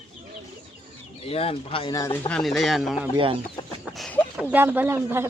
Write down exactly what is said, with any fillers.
Ayan, pakain natin sa kanila yan mga biyan. Gamba-lamba.